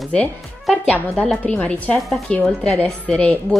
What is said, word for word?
Partiamo dalla prima ricetta che, oltre ad essere buonissima